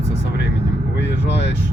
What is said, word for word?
со временем. Выезжаешь